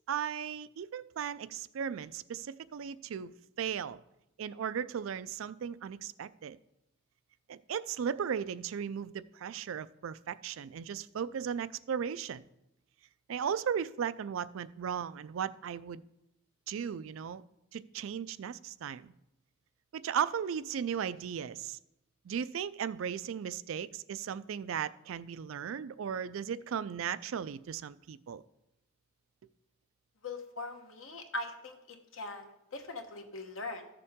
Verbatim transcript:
I even plan experiments specifically to fail in order to learn something unexpected. And it's liberating to remove the pressure of perfection and just focus on exploration. I also reflect on what went wrong and what I would do, you know, to change next time, which often leads to new ideas. Do you think embracing mistakes is something that can be learned or does it come naturally to some people? Well, for me, I think it can definitely be learned,